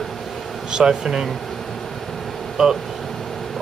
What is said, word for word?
siphoning up